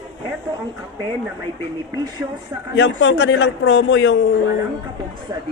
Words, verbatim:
Ito ang kape na may benepisyo sa kalusugan. Yan po ang kanilang promo, yung